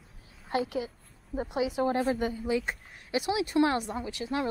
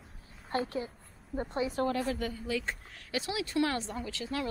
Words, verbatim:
hike it, the place or whatever, the lake. It's only two miles long, which is not really